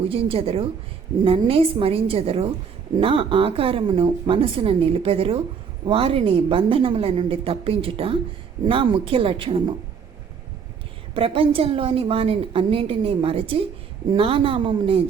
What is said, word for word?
పూజించెదరో, నన్నే స్మరించెదరో, నా ఆకారమును మనసున నిలిపెదరో వారిని బంధనముల నుండి తప్పించుట నా ముఖ్య లక్షణము. ప్రపంచంలోని వాని అన్నింటినీ మరచి నా నామమునే